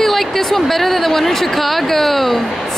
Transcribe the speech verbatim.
I like this one better than the one in Chicago.